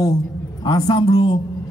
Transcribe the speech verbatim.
Assam bro